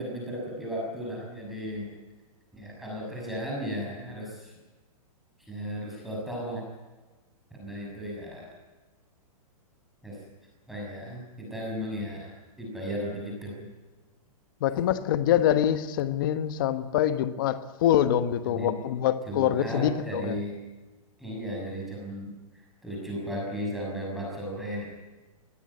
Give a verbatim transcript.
lebih terbagi waktu lah. Jadi ya kalau kerjaan ya harus ya harus total lah. Karena itu ya, ya apa ya kita memang ya dibayar begitu. Berarti Mas kerja dari Senin sampai Jumat full dong gitu, Senin, waktu buat Jumat, keluarga sedikit dari, dong ya? Iya, dari jam tujuh pagi sampai empat sore.